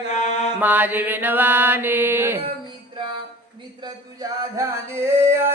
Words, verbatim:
माझे विनवाने मित्र मित्र तुझ्या ध्याने